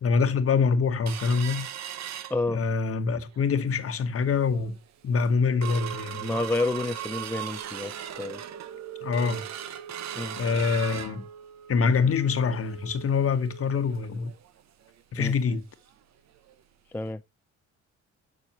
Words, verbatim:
لما دخلت بقى مربوحة والكلام ده. اه. آه بقت الكوميديا فيه مش أحسن حاجة، وبقى ممل برضه يعني. ما غيروا دنيا سمير غانم في الوقت. اه مم. آه، ما عجبنيش بصراحة، يعني حسيت إن هو بقى بيتكرر و- ومفيش مم. جديد. تمام.